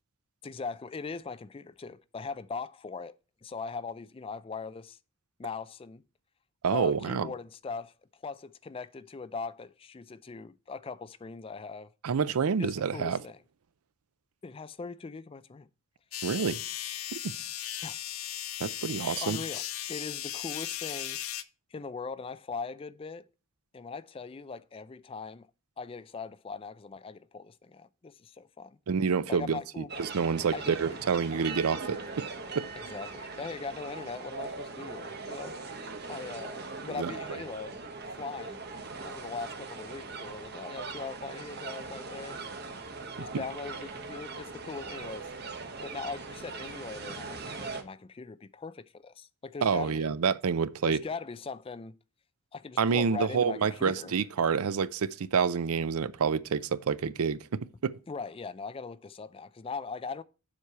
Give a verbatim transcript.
It's exactly, it is my computer too. I have a dock for it. So I have all these, you know, I have wireless mouse and uh, Oh, wow. keyboard and stuff. Plus it's connected to a dock that shoots it to a couple screens I have. How much RAM It's does the that coolest have? thing. It has thirty-two gigabytes of RAM. Really? Yeah, That's pretty it's awesome. unreal. It is the coolest thing in the world, and I fly a good bit. And when I tell you, like every time I get excited to fly now because I'm like, I get to pull this thing out. This is so fun. And you don't feel Like I'm like, guilty ooh, because no one's I like get there to telling you to get off it. exactly. Hey, got no internet. What am I supposed to do here? You know? I, uh, but I beat Exactly. Halo flying over the last couple of weeks. So like, oh, I got two hour flight here, two hour flight there. Just download the computer. It's the coolest anyways. But now, like you said, emulator. My computer would be perfect for this. Like, there's Oh gotta yeah, be, that thing would there's play. got to be something I can I just plug mean, the right into whole my micro computer. S D card, it has like sixty thousand games and it probably takes up like a gig. Right. Yeah. No, I got to look this up now because now, like, I don't.